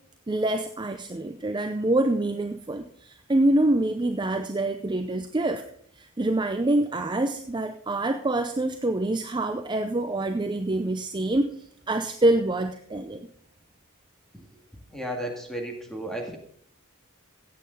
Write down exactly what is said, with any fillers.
less isolated and more meaningful. And you know, maybe that's their greatest gift, reminding us that our personal stories, however ordinary they may seem, are still worth telling. Yeah, that's very true. I feel